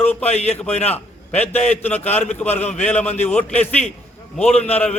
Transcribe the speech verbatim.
రూపాయి ఇవ్వకపోయినా పెద్ద ఎత్తున కార్మిక వర్గం వేల మంది ఓట్లేసి మూడున్నర